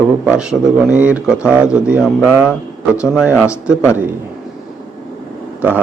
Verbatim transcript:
প্রভু পার্শ্বদগণের কথা যদি আমরা আলোচনায় আসতে পারি